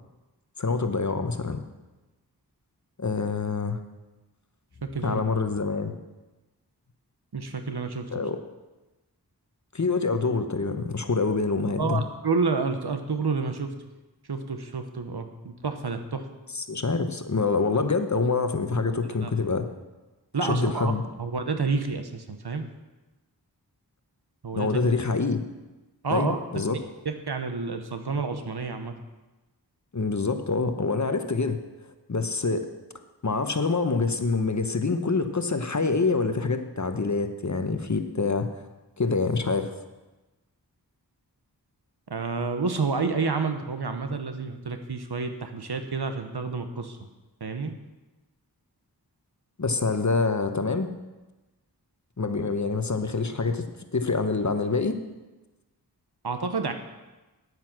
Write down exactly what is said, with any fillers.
سنوات الضياع مثلا. آه مش فاكر على مر أوي. الزمان. مش فاكر اللي أنا شفته بصراحة. آه في دلوقتي ارطغرل تقريبا مشهور قوي بين الامهات اه ده. ارطغرل أرط- ارطغرل اللي انا شفته شفته شفته اه تحفه، ده تحفه. بس مش عارف بس- ما- والله بجد اول مره اعرف ان في حاجه تركي ممكن لا تبقى لا، تشد اصل هو لحد. هو ده تاريخي اساسا، فاهم؟ هو ده هو ده تاريخ تاريخي. حقيقي. اه ايوه اه، ده تاريخي بالظبط. بيحكي عن السلطنه العثمانيه عامه. بالظبط اه هو انا عرفت كده. بس ما اعرفش هل هم مجس- مجسدين كل القصه الحقيقيه ولا في حاجات تعديلات يعني في بتاع كده يعني مش عارف. آه بص، هو اي اي عمل درامي عامه لازم يحط لك فيه شويه تحبيشات كده عشان تخدم القصه، فاهمني؟ بس هل ده تمام؟ ما بي يعني مثلا ما بيخليش حاجه تف- تفرق عن ال- عن الباقي. اعتقد